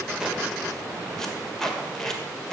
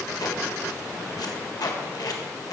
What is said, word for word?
(no speech)